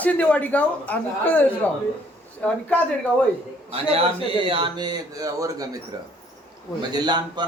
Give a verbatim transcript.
शिंदेवाडी गाव आणि कळसगाव आणि काजळगाव होय. आणि आम्ही आम्ही वर्ग मित्र म्हणजे लहानपण